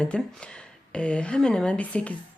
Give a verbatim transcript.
Ee, hemen hemen bir sekiz